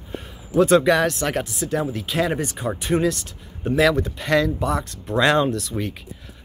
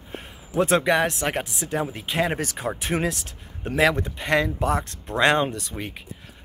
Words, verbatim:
What's up, guys? I got to sit down with the cannabis cartoonist, the man with the pen, Box Brown, this week.